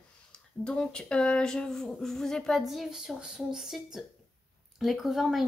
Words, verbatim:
Donc euh, je vous, je vous ai pas dit sur son site les cover My